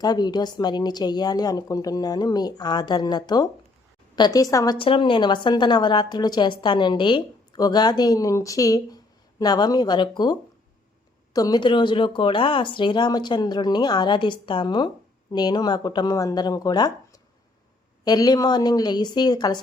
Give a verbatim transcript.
ఇంకా వీడియోస్ మరిన్ని చేయాలి అనుకుంటున్నాను మీ ఆదరణతో. ప్రతి సంవత్సరం నేను వసంత నవరాత్రులు చేస్తానండి. ఉగాది నుంచి నవమి వరకు తొమ్మిది రోజులు కూడా శ్రీరామచంద్రుడిని ఆరాధిస్తాము. నేను మా కుటుంబం అందరం కూడా ఎర్లీ మార్నింగ్ లేచి కలశ